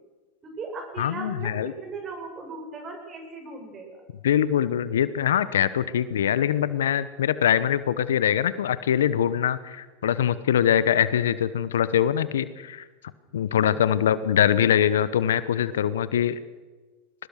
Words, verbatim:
क्योंकि अकेला हाँ, मतलब हेल्प इतने लोगों को ढूँढ लेगा और कैसे ढूँढ लेगा? बिल्कुल, बिल्कुल। ये तो हाँ, कह तो ठीक भी है लेकिन बट मैं मेरा प्राइमरी फ़ोकस ये रहेगा ना कि अकेले ढूँढना थोड़ा-सा मुश्किल हो जाएगा। ऐसी सिचुएशन में थोड़ा-सा ये होगा ना कि थोड़ा-सा मतलब डर भी लगेगा, तो मैं कोशिश करूँगा कि